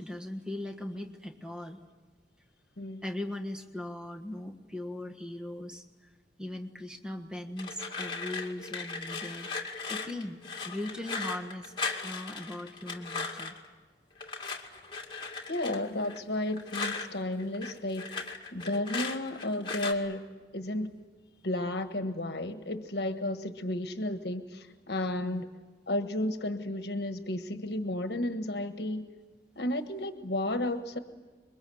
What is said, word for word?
doesn't feel like a myth at all. Mm. Everyone is flawed, no pure heroes. Even Krishna bends the rules when needed. They feel brutally honest uh, about human nature. Yeah, that's why it feels timeless. Like Dharma uh, there isn't black and white. It's like a situational thing. And Arjun's confusion is basically modern anxiety. And I think like war outside.